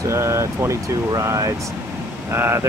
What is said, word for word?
uh, twenty-two rides. Uh,